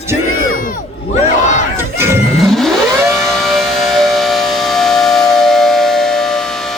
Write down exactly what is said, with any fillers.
two, one.